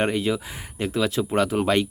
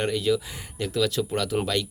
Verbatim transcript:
আর এই যে দেখতে পাচ্ছ পুরাতন বাইক